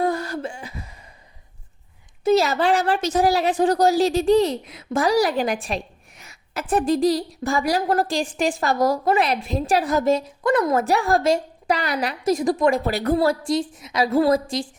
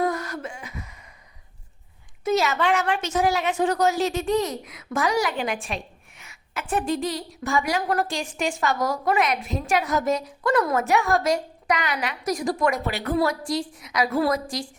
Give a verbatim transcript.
তুই আবার আবার পিছনে লাগা শুরু করলি দিদি, ভালো লাগে না ছাই। আচ্ছা দিদি, ভাবলাম কোনো কেস টেস পাবো, কোনো অ্যাডভেঞ্চার হবে, কোনো মজা হবে, তা না তুই শুধু পড়ে পড়ে ঘুমোচ্ছিস আর ঘুমোচ্ছিস।